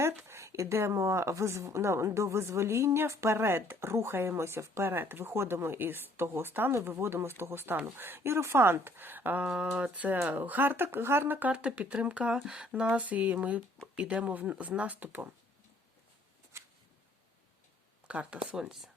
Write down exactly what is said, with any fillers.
Ідемо до визвоління, вперед, рухаємося вперед, виходимо із того стану, виводимо з того стану. Іерофант – це гарна, гарна карта, підтримка нас, і ми йдемо з наступом. Карта Сонця.